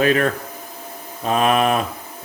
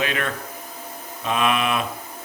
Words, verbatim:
later. Uh,